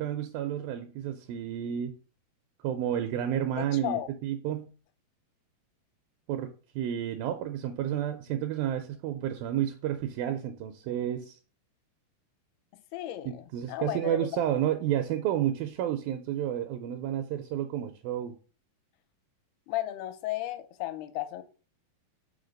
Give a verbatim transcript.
me han gustado los realities así como El Gran De Hermano y este show. tipo, porque no, porque son personas, siento que son a veces como personas muy superficiales, entonces, Sí. entonces Ah, casi no bueno, me ha gustado, ¿no? Y hacen como muchos shows, siento yo, eh, algunos van a hacer solo como show. bueno, no sé, o sea, en mi caso